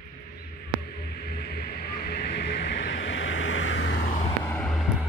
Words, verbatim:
(no speech)